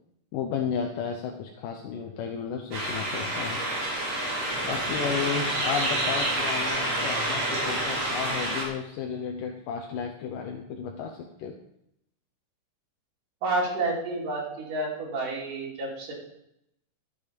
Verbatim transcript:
वो बन जाता है, ऐसा कुछ खास नहीं होता है कि मतलब सीखना पड़ता है। बाकी वही आप बताओ पुराना हॉबी है, उससे रिलेटेड पास्ट लाइफ के बारे में कुछ बता सकते हो? पास्ट लाइफ की बात की जाए तो भाई जब से